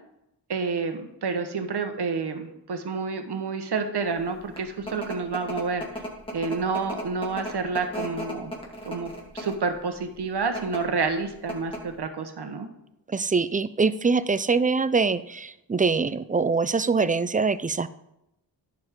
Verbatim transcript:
eh, pero siempre, eh, pues muy, muy certera, ¿no? Porque es justo lo que nos va a mover. Eh, no, no hacerla como, como súper positiva, sino realista más que otra cosa, ¿no? Pues sí, y, y fíjate, esa idea de, de, o o esa sugerencia de quizás